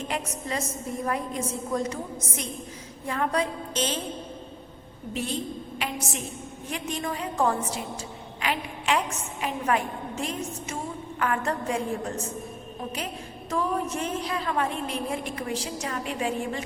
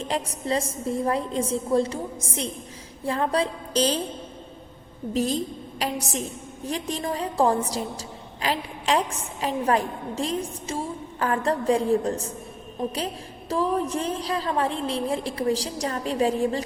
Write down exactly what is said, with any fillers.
X plus B Y is equal to सी। यहाँ पर a, b and c ये तीनों है constant and x and y these two are the variables. Okay, तो ये है हमारी लीनियर इक्वेशन जहाँ पे वेरिएबल